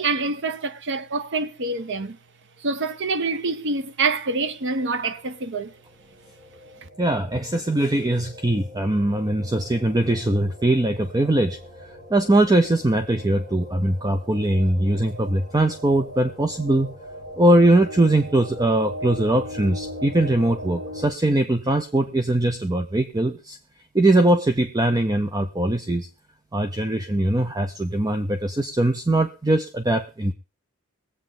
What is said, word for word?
and infrastructure often fail them. So sustainability feels aspirational, not accessible. Yeah, accessibility is key. Um, I mean, sustainability shouldn't feel like a privilege. Uh, small choices matter here too. I mean, carpooling, using public transport when possible, or you know, choosing close, uh, closer options, even remote work. Sustainable transport isn't just about vehicles; it is about city planning and our policies. Our generation, you know, has to demand better systems, not just adapt in.